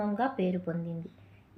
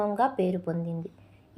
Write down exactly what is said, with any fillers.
గా పేరు పొందింది.